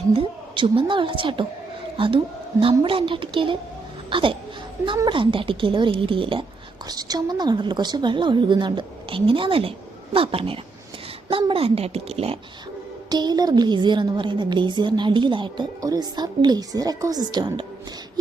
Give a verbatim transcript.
എന്ത് ചുമന്ന വെള്ളച്ചാട്ടോ? അതും നമ്മുടെ അന്റാർട്ടിക്കയിൽ? അതെ, നമ്മുടെ അന്റാർട്ടിക്കയിലെ ഒരു ഏരിയയിൽ കുറച്ച് ചുമന്ന കളറിൽ കുറച്ച് വെള്ളം ഒഴുകുന്നുണ്ട്. എങ്ങനെയാണെന്നല്ലേ? വാ പറഞ്ഞുതരാം. നമ്മുടെ അന്റാർട്ടിക്കയിലെ ടെയ്ലർ ഗ്ലേസിയർ എന്ന് പറയുന്ന ഗ്ലേസിയറിന് അടിയിലായിട്ട് ഒരു സബ് ഗ്ലേസിയർ എക്കോസിസ്റ്റം ഉണ്ട്.